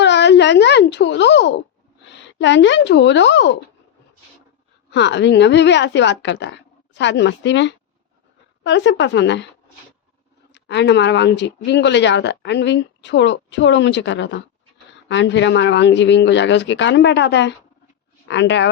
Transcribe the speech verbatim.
London छोड़ो, London छोड़ो। हाँ रिंग अभी भी ऐसी बात करता है, शायद मस्ती में, पर उसे पसंद है। एंड हमारा वांगजी विंग को ले जा रहा था एंड विंग छोड़ो छोड़ो मुझे कर रहा था। एंड फिर हमारा वांगजी विंग को जाकर उसके कान में बैठाता है एंड ड्राइवर